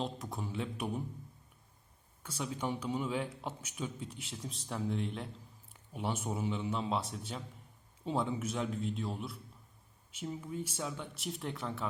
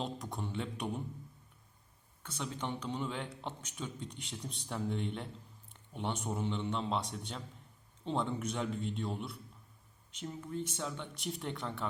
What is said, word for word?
notebook'un, laptop'un kısa bir tanıtımını ve altmış dört bit işletim sistemleriyle olan sorunlarından bahsedeceğim. Umarım güzel bir video olur. Şimdi bu bilgisayarda çift ekran kartı